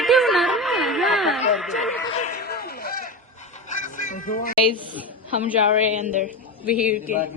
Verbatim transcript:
Guys हम जा रहे हैं अंदर भीड़ के।